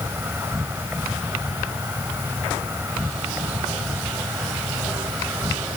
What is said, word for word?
(no speech)